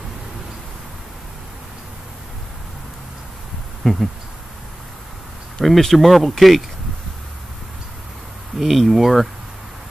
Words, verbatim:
Hey, Mister Marble Cake. Hey, you are.